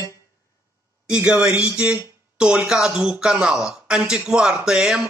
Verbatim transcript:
и говорите только о двух каналах. Антиквар ТМ